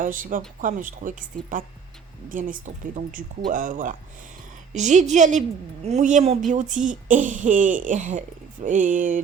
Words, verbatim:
Euh, je sais pas pourquoi, mais je trouvais que c'était pas bien estompé. Donc du coup, euh, voilà. J'ai dû aller mouiller mon beauty et, et, et